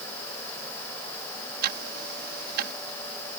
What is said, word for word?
(no speech)